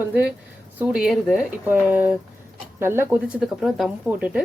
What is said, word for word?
வந்து சூடு ஏறுது. இப்போ நல்லா கொதிச்சதுக்கப்புறம் தம் போட்டுட்டு